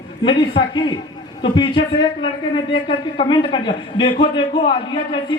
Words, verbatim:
मेरी सखी। तो पीछे से एक लड़के ने देख करके कमेंट कर दिया, देखो देखो आलिया जैसी